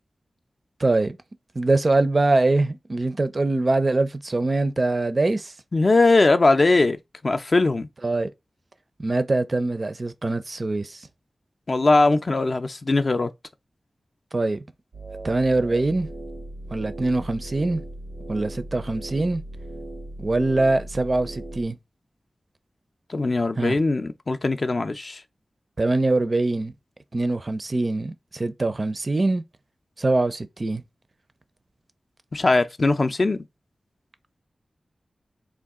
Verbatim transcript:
طيب، ده سؤال بقى ايه، مش انت بتقول بعد ال ألف وتسعمية انت دايس؟ ايه عيب عليك مقفلهم. طيب، متى تم تأسيس قناة السويس؟ والله ممكن اقولها بس اديني خيارات. طيب، تمانية وأربعين ولا اتنين وخمسين ولا ستة وخمسين ولا سبعة وستين؟ ها، تمانية وأربعين، قول تاني كده معلش. تمانية وأربعين، اتنين وخمسين، ستة وخمسين، سبعة وستين؟ مش عارف، اتنين وخمسين.